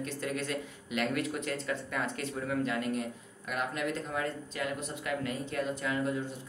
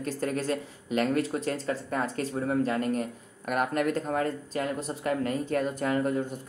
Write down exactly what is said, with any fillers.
किस तरीके से लैंग्वेज को चेंज कर सकते हैं आज के इस वीडियो में हम जानेंगे। अगर आपने अभी तक हमारे चैनल को सब्सक्राइब नहीं किया तो चैनल को जरूर सब्सक्राइब